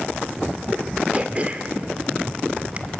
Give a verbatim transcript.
(no speech)